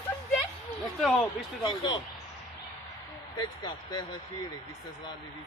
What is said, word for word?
Nechte ho, běžte dál. Teďka, v téhle chvíli, když se zvládli víc.